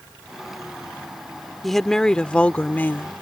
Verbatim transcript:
He had married a vulgar man.